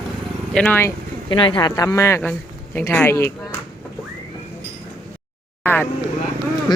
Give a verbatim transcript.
เจ้าน้อยเจ้าน้อยถ่าตั้มมากก่อนยังถ่ายอีก